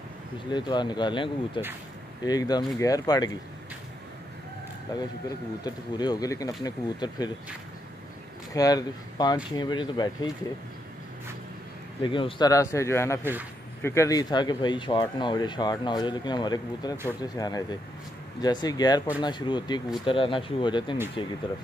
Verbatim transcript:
पिछले इतवार निकाले हैं कबूतर, एकदम ही गैर पड़ गई। लगा शुक्र कबूतर तो पूरे हो गए, लेकिन अपने कबूतर फिर खैर पाँच छः बजे तो बैठे ही थे, लेकिन उस तरह से जो है ना फिर फिक्र ही था कि भाई शॉर्ट ना हो जाए शॉर्ट ना हो जाए। लेकिन हमारे कबूतर थोड़े से सियाने थे, जैसे ही गैर पड़ना शुरू होती है कबूतर आना शुरू हो जाते हैं नीचे की तरफ।